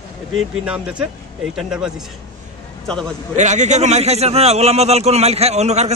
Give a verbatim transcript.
বিএনপির নাম দিয়েছে এই টেন্ডারবাজি চাঁদাবাজি করে। এর আগে কি মাইল খাইছেন আপনারা? ওলামা দল কোন মাইল খায় অন্য কার